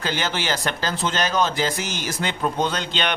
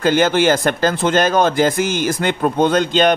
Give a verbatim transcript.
कर लिया तो ये एक्सेप्टेंस हो जाएगा और जैसे ही इसने प्रपोजल किया